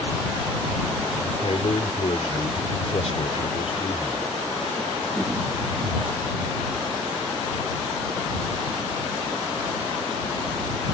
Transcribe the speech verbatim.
Further encouragement and frustration was easy.